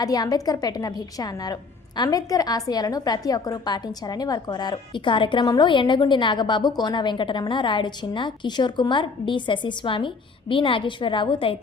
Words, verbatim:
అది అంబేద్కర్ పెట్టిన భిక్ష అన్నారు. అంబేద్కర్ ఆశయాలను ప్రతి ఒక్కరూ పాటించాలని వారు కోరారు. ఈ కార్యక్రమంలో ఎండగుండి నాగబాబు, కోన వెంకటరమణ, రాయుడు చిన్న, కిషోర్ కుమార్, డి శశిస్వామి, బి నాగేశ్వరరావు తదితరులు